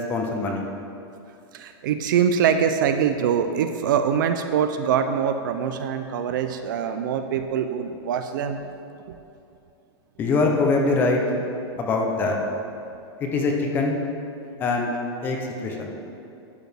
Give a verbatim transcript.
response and money. It seems like a cycle through. If uh, women's sports got more promotion and coverage, uh, more people would watch them. You are probably right about that. It is a chicken and egg situation.